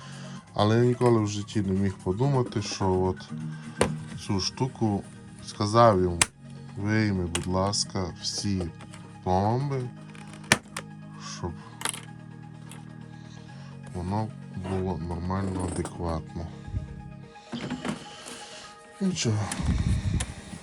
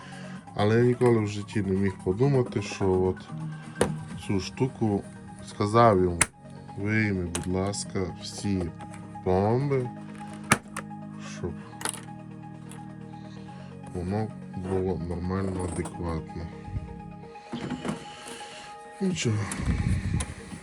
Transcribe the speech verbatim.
Але я ніколи в житті не міг подумати, що от цю штуку сказав йому: вийми, будь ласка, всі пломби, щоб воно було нормально, адекватно. Нічого.